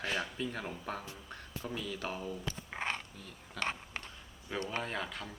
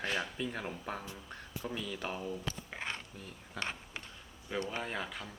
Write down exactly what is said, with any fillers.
ใครอยากปิ้งขนมปังก็มีเตานี่นะครับหรือว่าอยากท